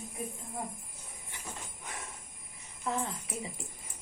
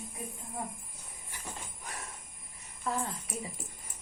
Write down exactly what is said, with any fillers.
ആ കൈ തട്ടി